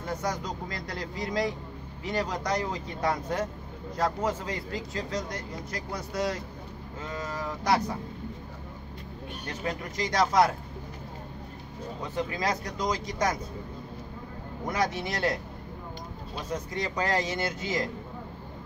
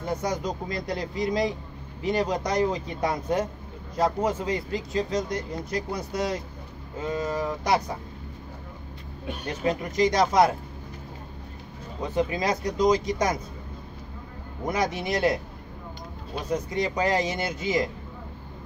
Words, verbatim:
Lăsați documentele firmei, bine vă tai o chitanță și acum o să vă explic ce fel de, în ce constă uh, taxa. Deci pentru cei de afară o să primească două chitanțe. Una din ele o să scrie pe aia energie